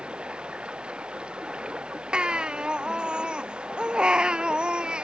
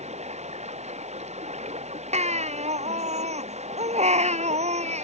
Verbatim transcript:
(no speech)